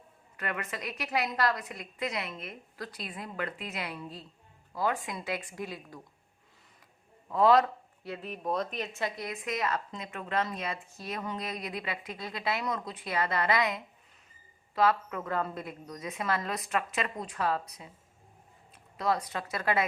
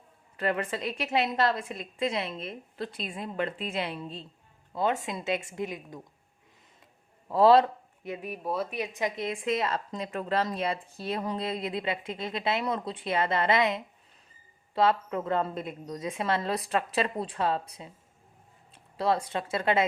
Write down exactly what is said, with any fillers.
Traversal एक एक line का आप ऐसे लिखते जाएंगे तो चीज़ें बढ़ती जाएंगी। और सिंटैक्स भी लिख दो। और यदि बहुत ही अच्छा केस है, आपने प्रोग्राम याद किए होंगे यदि प्रैक्टिकल के टाइम और कुछ याद आ रहा है तो आप प्रोग्राम भी लिख दो। जैसे मान लो स्ट्रक्चर पूछा आपसे तो स्ट्रक्चर का